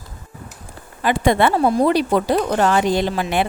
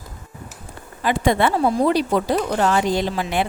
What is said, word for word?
அடுத்ததாக நம்ம மூடி போட்டு ஒரு ஆறு ஏழு மணி நேரம்